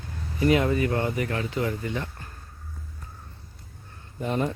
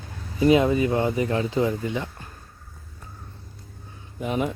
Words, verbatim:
ഇനി അവർ ഈ ഭാഗത്തേക്ക് അടുത്ത് വരത്തില്ല. ഇതാണ്